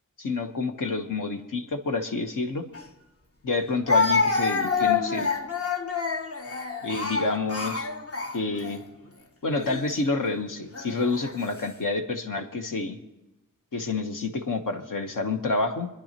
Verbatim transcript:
sino como que los modifica, por así decirlo. Ya de pronto alguien que se dedique, no sé, eh, digamos, que, bueno, tal vez sí lo reduce, sí reduce como la cantidad de personal que se, que se necesite como para realizar un trabajo,